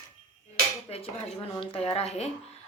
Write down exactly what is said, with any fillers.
भोपळ्याची भाजी बनवून तयार आहे.